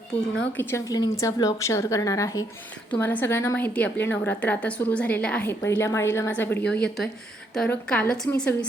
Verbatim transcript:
पूर्ण kitchen क्लिनिंगचा vlog share करणार आहे। तुम्हाला सगळ्यांना माहिती आहे आपले नवरात्र आता सुरू झालेले आहे, पहिल्या माळीला माझा व्हिडिओ येतोय। तर कालच मी सगळी